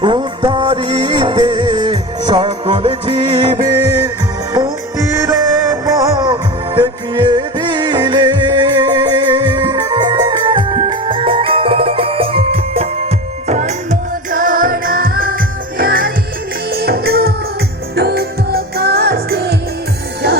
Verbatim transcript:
উদ্ধারিতে সকল জীবের মুক্তির পথ দেখিয়ে দিলে। জন্ম জরা